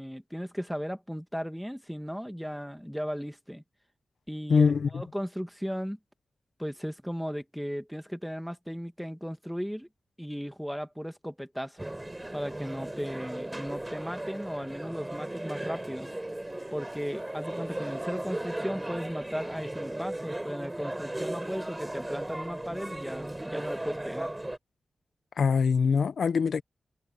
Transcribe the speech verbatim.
eh, tienes que saber apuntar bien, si no, ya, ya valiste. Y el Mm, modo construcción, pues es como de que tienes que tener más técnica en construir y jugar a puro escopetazo para que no te, no te maten o al menos los mates más rápido. Porque haz de cuenta que en el cero construcción puedes matar a ese paso, pero en la construcción no puedes porque te plantan una pared y ya, ya no le puedes pegar. Ay, no. Aunque mira,